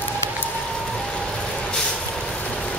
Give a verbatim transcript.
(no speech)